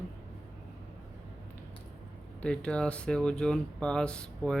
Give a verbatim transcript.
তো এটা আছে ওজন পাঁচ পয়েন্ট